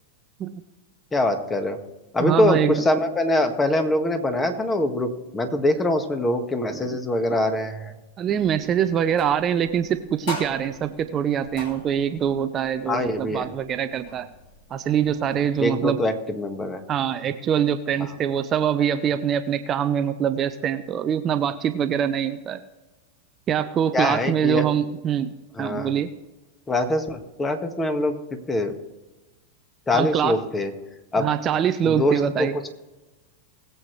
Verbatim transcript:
क्या बात कर रहे हो? अभी हाँ तो भाई कुछ एकदम। समय पहले पहले हम लोगों ने बनाया था ना वो ग्रुप, मैं तो देख रहा हूँ उसमें लोगों के मैसेजेस वगैरह आ रहे हैं। अरे मैसेजेस वगैरह आ रहे हैं लेकिन सिर्फ कुछ ही के आ रहे हैं, सबके थोड़ी आते हैं। वो तो एक दो होता है जो हाँ ये मतलब भी है। बात वगैरह करता है। असली जो सारे जो एक दो मतलब, तो एक्टिव मेंबर है। हाँ एक्चुअल जो फ्रेंड्स थे हाँ। वो सब अभी अभी अपने अपने काम में मतलब व्यस्त हैं, तो अभी उतना बातचीत वगैरह नहीं होता है। क्या आपको क्या क्लास है में कि जो हम, हम्म, हाँ हाँ, बोलिए। क्लासेस में क्लासेस में हम लोग कितने, हम चालीस क्लास, लोग थे। अब हाँ चालीस लोग थे दोस्त तो बताइए। कुछ